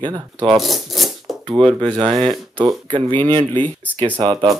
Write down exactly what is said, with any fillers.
ठीक है ना। तो आप टूर पे जाएं तो कन्वीनियंटली इसके साथ आप